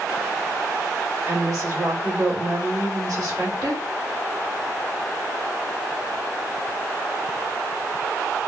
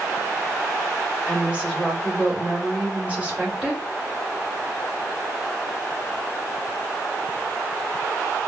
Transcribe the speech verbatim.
And Missus Rockerbilt never even suspected?